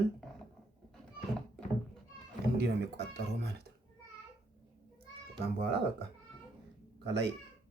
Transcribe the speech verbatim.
እንዲህ ነው የሚቋጠረው ማለት ነው። ከዛም በኋላ በቃ ከላይ